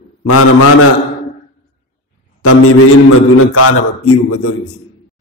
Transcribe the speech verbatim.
mana mana tammi be ilma duna kana ba piru badori